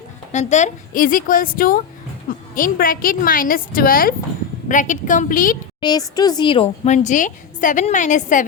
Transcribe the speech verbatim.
नंतर is equals to in bracket minus twelve bracket complete raise to zero म्हणजे सेवन minus सेवन